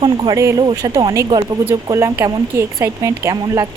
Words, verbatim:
এখন ঘরে এলো, ওর সাথে অনেক গল্পগুজব করলাম, কেমন কি এক্সাইটমেন্ট, কেমন লাগছে